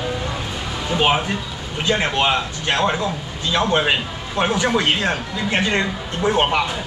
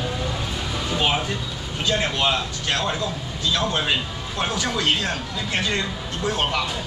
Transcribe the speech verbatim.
无啊，这就这样尔无啊，真正我来讲，真正我袂骗，我来讲想买钱，你你今这个伊买五百。